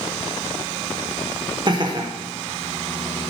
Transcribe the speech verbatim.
(no speech)